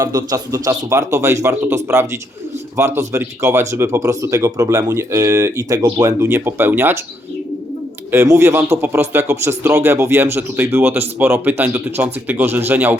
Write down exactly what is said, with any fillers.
od czasu do czasu warto wejść, warto to sprawdzić, warto zweryfikować, żeby po prostu tego problemu nie, yy, i tego błędu nie popełniać. Yy, mówię wam to po prostu jako przestrogę, bo wiem, że tutaj było też sporo pytań dotyczących tego rzężenia